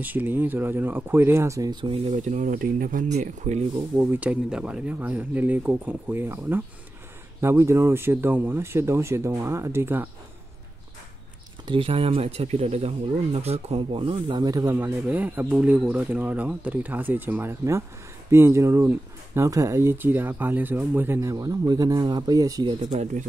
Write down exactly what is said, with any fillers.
ရှိလင်းဆိုတော့ကျွန်တော်အခွေထဲဟာဆိုရင်ဆိုရင်လည်းပဲကျွန်တော်တို့ဒီနှစ်ဖက်နှစ်အခွေလေးကိုပို့ပြီးကြိုက်နေတတ်ပါတယ်ဗျာဘာလို့နှစ်လေးကိုခုံခွေရအောင်နော်နောက်ပြီးကျွန်တော်တို့ရှစ်သုံးပေါ့နော်ရှစ်သုံးရှစ်သုံးကအဓိကတတိထားရမယ့်အချက်ဖြစ်တဲ့အတွက်ကြောင့်မို့လို့နှစ်ဖက်ခုံပေါ့နော်လာမယ့်တစ်ဖက်မှာလည်းပဲအပူလေးကိုတော့ကျွန်တော်တို့တတိထားစေချင်ပါတယ်ခင်ဗျာပြီးရင်ကျွန်တော်တို့နောက်ထပ်အရေးကြီးတာဘာလဲဆိုတော့မွေးခနန်းပေါ့နော်မွေးခနန်းကပရက်ရှိတဲ့တစ်ဖက်အတွင်း